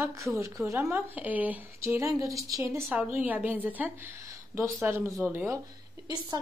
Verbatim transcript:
kıvır kıvır ama e, ceylan gözü çiçeğinde sardunya'ya benzeten dostlarımız oluyor. Biz